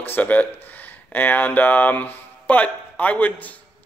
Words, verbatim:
looks of it. And um, but I would